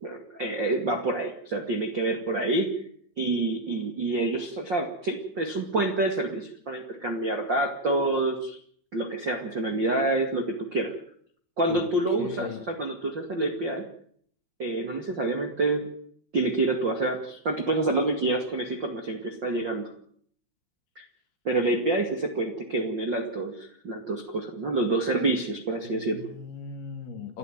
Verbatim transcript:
Eh, va por ahí, o sea, tiene que ver por ahí. Y, y, y ellos, o sea, sí, es un puente de servicios para intercambiar datos, lo que sea, funcionalidades, lo que tú quieras. Cuando tú lo Ok. usas, o sea, cuando tú usas el A P I, eh, no necesariamente tiene que ir a tu base de datos. O sea, tú puedes hacer lo que quieras con esa información que está llegando. Pero el A P I es ese puente que une las dos, las dos cosas, ¿no? Los dos servicios, por así decirlo. Mm,